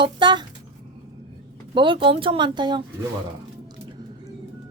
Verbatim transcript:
없다. 먹을 거 엄청 많다 형. 이거 봐라.